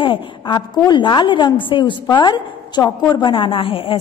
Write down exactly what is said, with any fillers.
आपको लाल रंग से उस पर चौकोर बनाना है।